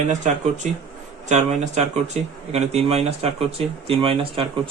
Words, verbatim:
Minus চার করছি, চার মাইনাস চার করছি, এখানে তিন মাইনাস চার করছি, তিন মাইনাস চার করছি।